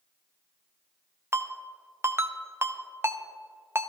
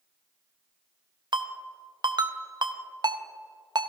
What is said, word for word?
(no speech)